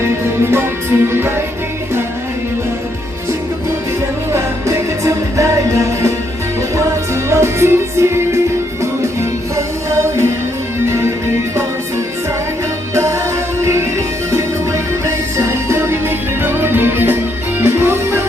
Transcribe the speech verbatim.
บอกที่ไรไม่หายเลยฉันก็พูดได้ยังว่าไม่เคยทำได้เลยบอกว่าจะลองทิ้งทีพูดอีกครั้งแล้วยังไม่ตอนสุดท้ายก็แบบนี้ยังเอาไว้ในใจเธอไม่มีใครรู้นี่